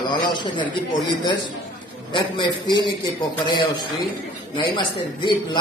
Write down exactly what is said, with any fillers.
Όλα ως ενεργοί πολίτες έχουμε ευθύνη και υποχρέωση να είμαστε δίπλα